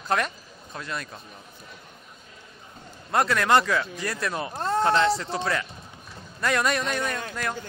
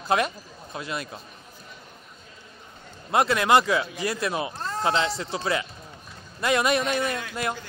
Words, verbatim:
壁壁じゃないか。マークね、マーク。ディエンテの課題、セットプレー。ないよないよないよないよないよ。